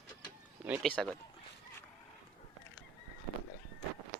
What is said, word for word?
Mitis agad.